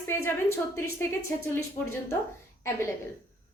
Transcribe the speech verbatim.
পেয়ে যাবেন ছত্রিশ থেকে ছেচল্লিশ পর্যন্ত অ্যাভেলেবেল।